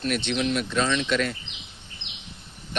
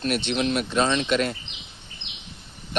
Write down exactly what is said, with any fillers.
अपने जीवन में ग्रहण करें।